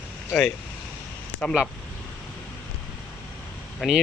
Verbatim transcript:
เอ้ยสำหรับอันนี้